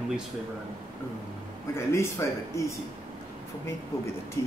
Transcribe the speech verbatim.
Least favorite item. Um, okay, least favorite, easy. For me, will be the tea.